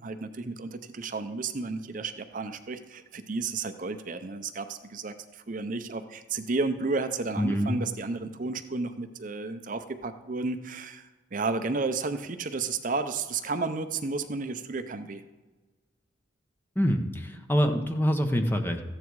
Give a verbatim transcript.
halt natürlich mit Untertitel schauen müssen, weil nicht jeder Japanisch spricht, für die ist es halt Gold wert. Ne? Das gab es, wie gesagt, früher nicht. Auf C D und Blu-ray hat es ja dann angefangen, Mhm. dass die anderen Tonspuren noch mit äh, draufgepackt wurden. Ja, aber generell ist halt ein Feature, das ist da, das, das kann man nutzen, muss man nicht, es tut ja keinem weh. Mhm. Aber du hast auf jeden Fall recht.